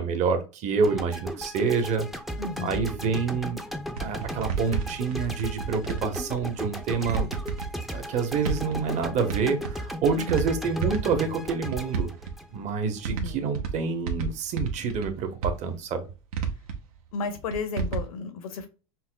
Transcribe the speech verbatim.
melhor que eu imagino que seja. Aí vem aquela pontinha de, de preocupação de um tema que às vezes não é nada a ver, ou de que às vezes tem muito a ver com aquele mundo, mas de que não tem sentido eu me preocupar tanto, sabe? Mas, por exemplo, você